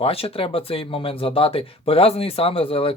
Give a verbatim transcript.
Патче треба цей момент згадати, пов'язаний саме з електронною